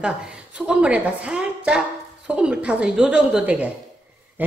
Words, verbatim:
그러니까 소금물에다 살짝 소금물 타서 요 정도 되게